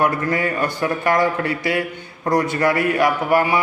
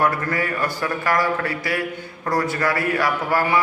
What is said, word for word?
વર્ગને અસરકારક રીતે રોજગારી આપવામાં